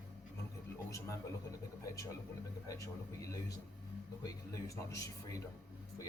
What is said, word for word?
Look at, always remember, look at the bigger picture, look at the bigger picture, look what you're losing. Look what you can lose, not just your freedom, but